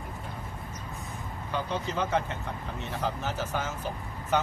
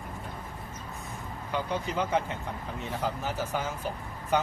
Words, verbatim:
ครับก็คิดว่าการแข่งขันครั้งนี้นะครับน่าจะสร้างสม